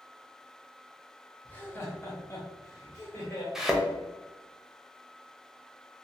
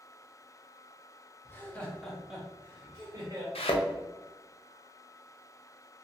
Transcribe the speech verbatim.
Yeah.